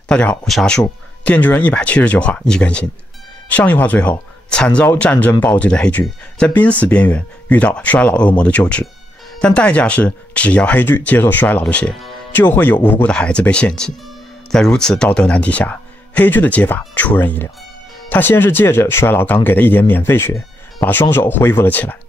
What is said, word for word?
大家好，我是阿树。电锯人一百七十九话一更新。上一话最后，惨遭战争暴击的黑巨在濒死边缘遇到衰老恶魔的救治，但代价是只要黑巨接受衰老的血，就会有无辜的孩子被献祭。在如此道德难题下，黑巨的解法出人意料。他先是借着衰老刚给的一点免费血，把双手恢复了起来，